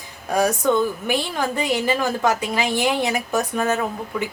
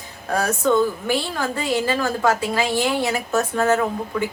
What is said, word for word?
so main வந்து என்னென்னு வந்து பார்த்திங்கன்னா ஏன் எனக்கு பர்சனலாக ரொம்ப பிடிக்கும்